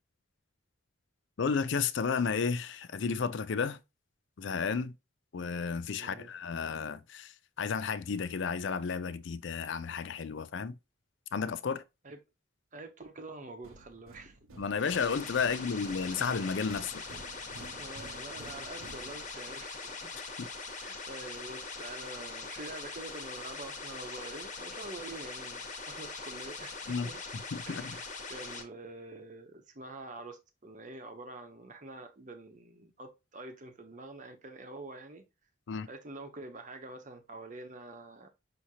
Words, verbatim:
بقول لك يا اسطى بقى انا ايه. اديلي فتره كده زهقان ومفيش حاجه. آه عايز اعمل حاجه جديده كده، عايز العب لعبه جديده، اعمل حاجه حلوه، فاهم؟ عندك افكار؟ عيب عيب تقول كده وانا موجود، خلي بالك. ما انا يا باشا قلت بقى اجي لصاحب المجال نفسه. آه، لا انا على قد والله، بس يعني طيب بص، انا في لعبه كده كنا بنلعبها واحنا صغيرين، مش صغيرين يعني، واحنا في الكليه. مم. كان آه، اسمها عروست. كنا ايه، عباره عن ان احنا بنحط ايتم في دماغنا، ايا كان ايه هو يعني. مم. الايتم ده ممكن يبقى حاجه مثلا حوالينا،